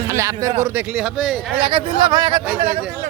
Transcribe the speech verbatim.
খালি আপনার গরু দেখলে হবে?